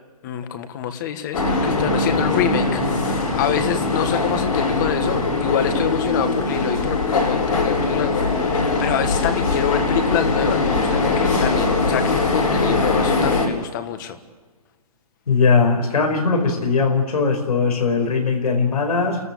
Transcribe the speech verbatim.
¿Cómo, cómo se dice esto? Que están haciendo el remake. A veces no sé cómo sentirme con eso. Igual estoy emocionado por Lilo y por la película, pero a veces también quiero ver películas nuevas. Me gusta que saquen contenido nuevo. Eso también me gusta mucho. Ya, es que ahora mismo lo que se lleva mucho es todo eso, el remake de animadas